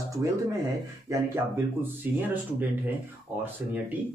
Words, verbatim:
twelfth में है, यानी कि आप बिल्कुल सीनियर स्टूडेंट हैं और सीनियरिटी